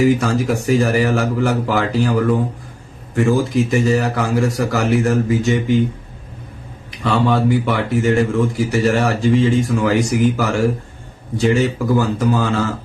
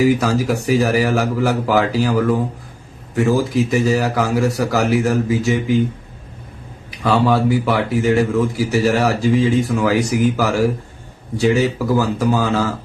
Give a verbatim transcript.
ਵੀ ਤੰਜ ਕੱਸੇ ਜਾ ਰਹੇ ਆ। ਅਲੱਗ-ਅਲੱਗ ਪਾਰਟੀਆਂ ਵੱਲੋਂ ਵਿਰੋਧ ਕੀਤੇ ਗਏ ਆ। ਕਾਂਗਰਸ, ਅਕਾਲੀ ਦਲ, ਬੀਜੇਪੀ, ਆਮ ਆਦਮੀ ਪਾਰਟੀ ਦੇ ਜਿਹੜੇ ਵਿਰੋਧ ਕੀਤੇ ਜਾ ਰਹੇ। ਅੱਜ ਵੀ ਜਿਹੜੀ ਸੁਣਵਾਈ ਸੀਗੀ, ਪਰ ਜਿਹੜੇ ਭਗਵੰਤ ਮਾਨ ਆ